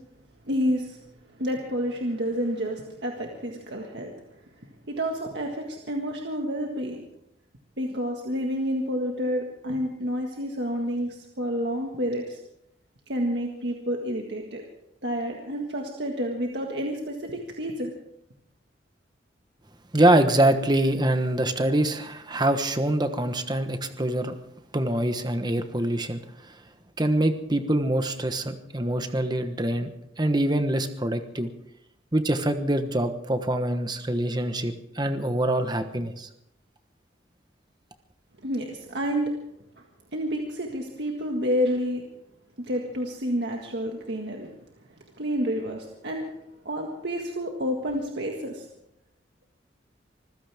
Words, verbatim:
is that pollution doesn't just affect physical health, it also affects emotional well being because living in polluted and noisy surroundings for long periods can make people irritated, tired, and frustrated without any specific reason. Yeah, exactly. And the studies have shown the constant exposure to noise and air pollution can make people more stressed, emotionally drained, and even less productive, which affect their job performance, relationship, and overall happiness. Yes, and in big cities, people barely get to see natural greenery, clean rivers, and all peaceful open spaces